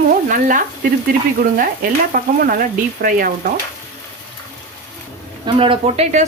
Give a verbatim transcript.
நல்லா திருப்பி திருப்பி கொடுங்க. எல்லா பக்கமும் நல்லா டீப் ஃப்ரை ஆகட்டும். நம்மளோட பொட்டேட்டோஸ்